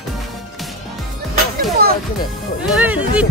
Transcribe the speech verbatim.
Isn't it?